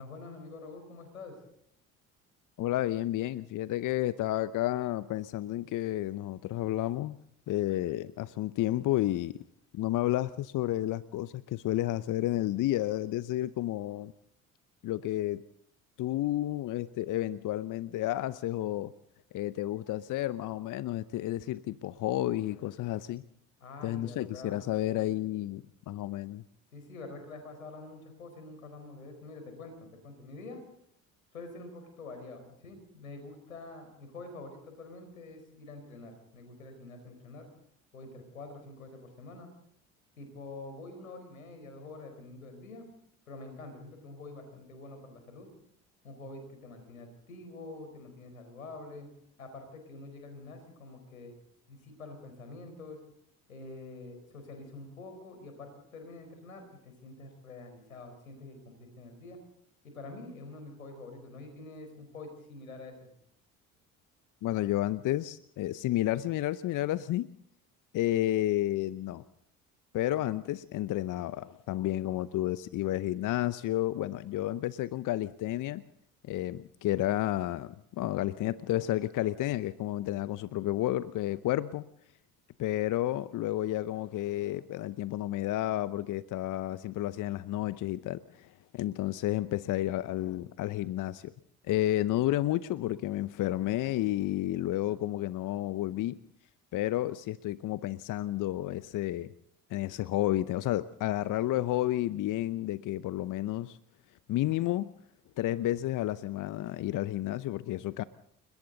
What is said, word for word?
Buenas, amigo Raúl, ¿cómo estás? Hola, bien, bien. Fíjate que estaba acá pensando en que nosotros hablamos eh, hace un tiempo y no me hablaste sobre las cosas que sueles hacer en el día, es decir, como lo que tú este, eventualmente haces o eh, te gusta hacer, más o menos, este, es decir, tipo hobbies y cosas así. Entonces, Ah, no sé, quisiera verdad. saber ahí más o menos. Sí, sí, verdad que la vez pasada hablamos muchas cosas y nunca hablamos de eso. Mire, te cuento, te cuento. Mi día suele ser un poquito variado, ¿sí? Me gusta, mi hobby favorito actualmente es ir a entrenar. Me gusta ir al gimnasio a entrenar. Voy entre cuatro o cinco veces por semana. Tipo, voy una hora y media, dos horas, dependiendo del día. Pero me encanta, siento que es un hobby bastante bueno para la salud. Un hobby que te mantiene activo, te mantiene saludable. Aparte que uno llega al gimnasio y como que disipa los pensamientos, eh, socializa un poco y aparte termina de entrenar y te sientes realizado, te sientes que cumpliste en el día. Y para mí es uno de mis hobbies favoritos, ¿no? Y tienes un hobby similar a ese. Bueno, yo antes, eh, similar, similar, similar así, eh, no. Pero antes entrenaba también, como tú decías, iba al gimnasio. Bueno, yo empecé con calistenia, eh, que era, bueno, calistenia, tú debes saber qué es calistenia, que es como entrenar con su propio cuer- eh, cuerpo. Pero luego ya como que bueno, el tiempo no me daba porque estaba, siempre lo hacía en las noches y tal. Entonces empecé a ir a- al, al gimnasio. Eh, no duré mucho porque me enfermé y luego como que no volví, pero sí estoy como pensando ese, en ese hobby. O sea, agarrarlo de hobby bien, de que por lo menos mínimo tres veces a la semana ir al gimnasio, porque eso cambia.